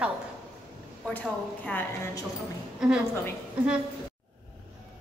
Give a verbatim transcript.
Help. Or tell Kat and then she'll tell me. Mm-hmm. She'll tell me. Mm-hmm.